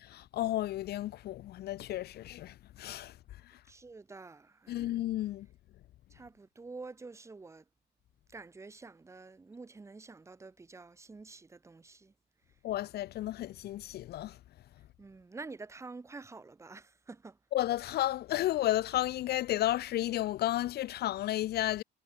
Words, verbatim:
哦，有点苦，那确实是。是的，嗯，差不多就是我感觉想的，目前能想到的比较新奇的东西。哇塞，真的很新奇呢。嗯，那你的汤快好了吧？我的汤，我的汤应该得到十一点。我刚刚去尝了一下，